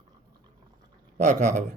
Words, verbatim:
Bak abi.